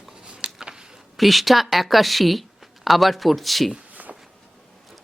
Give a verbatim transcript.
পৃষ্ঠা একাশি আবার পড়ছি।